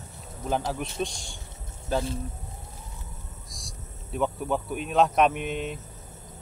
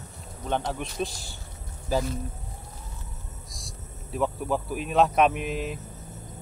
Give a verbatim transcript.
bulan Agustus, dan di waktu-waktu inilah kami